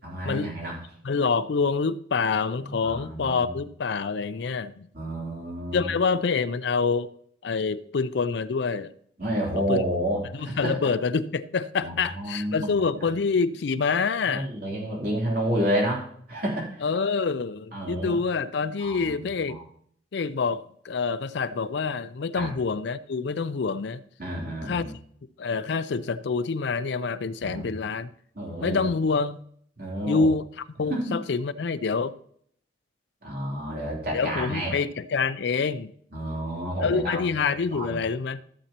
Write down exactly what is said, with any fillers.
ประมาณมันนี้อยากให้เรามันหลอกลวงหรือเปล่ามันขออ๋งปลอมหรือเปล่าอะไรเงี้ยอ๋อเชื่อไหมว่าพระเอกมันเอาไอ้ปืนกลมาด้วยไม่โอ้โหเอาปืนมาด้วยระเบิดมาด้วย อ๋อ มาสู้กับคนที่ขี่ม้าเออยังยิงธนูอยู่เลยเนาะ เออ เคิดดูอออ่ะตอนที่พระเอกพระเอกบอกเอ่อกษัตริย์บอกว่าไม่ต้องห่วครับงนะดูไม่ต้องห่วงนะอ่าอ่าข้าศึกเอ่อข้าศึกศัตรูที่มาเนี่ยมาเป็นแสนเป็นล้านเไม่ต้องออห่วงเอยู่ออเอาทรัพย์สินมาให้เดี๋ยวอ๋อเดี๋ยวจัดเดี๋ยวผมการให้ไปจัดการเองอ๋อโหแล้วรู้ไหมที่ฮาที่สุดอะไรรู้ไหม